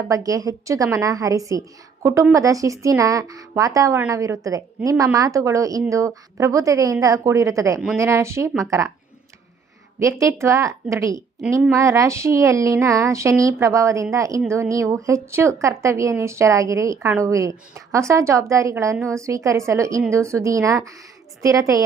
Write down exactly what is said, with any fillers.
ಬಗ್ಗೆ ಹೆಚ್ಚು ಗಮನ ಹರಿಸಿ. ಕುಟುಂಬದ ಶಿಸ್ತಿನ ವಾತಾವರಣವಿರುತ್ತದೆ. ನಿಮ್ಮ ಮಾತುಗಳು ಇಂದು ಪ್ರಬುದ್ಧತೆಯಿಂದ ಕೂಡಿರುತ್ತದೆ. ಮುಂದಿನ ರಾಶಿ ಮಕರ. ವ್ಯಕ್ತಿತ್ವ ದೃಢಿ. ನಿಮ್ಮ ರಾಶಿಯಲ್ಲಿನ ಶನಿ ಪ್ರಭಾವದಿಂದ ಇಂದು ನೀವು ಹೆಚ್ಚು ಕರ್ತವ್ಯನಿಷ್ಠರಾಗಿರಿ ಕಾಣುವಿರಿ. ಹೊಸ ಜವಾಬ್ದಾರಿಗಳನ್ನು ಸ್ವೀಕರಿಸಲು ಇಂದು ಸುದೀನ ಸ್ಥಿರತೆಯ